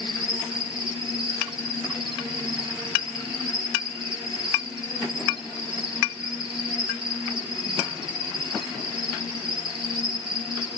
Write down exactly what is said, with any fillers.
(no speech)